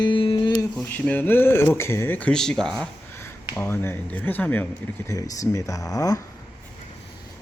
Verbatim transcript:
보시면은 이렇게 글씨가 어, 네, 이제 회사명 이렇게 되어 있습니다.